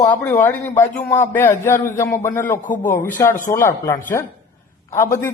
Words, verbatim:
આપણી વાડીની બાજુમાં બે હજાર વીઘામાં બનેલો ખૂબ વિશાળ સોલાર પ્લાન્ટ છે. આ બધી